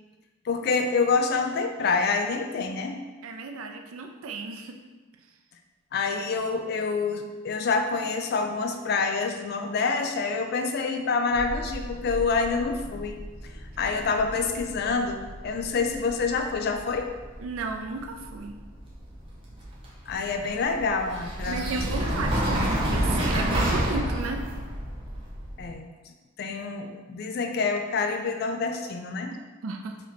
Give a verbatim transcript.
Porque eu gosto não tem praia, aí nem tem, né? É verdade, aqui não tem. Aí eu, eu, eu já conheço algumas praias do Nordeste, aí eu pensei em ir para Maragogi, porque eu ainda não fui. Aí eu estava pesquisando, eu não sei se você já foi, já foi? Não, nunca fui. Aí é bem legal, Mas tenho Maragogi. vontade, porque é bonito, né? É, tem um, dizem que é o Caribe nordestino, né?